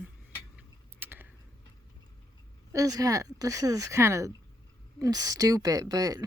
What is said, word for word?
this is kind of, this is kind of stupid, but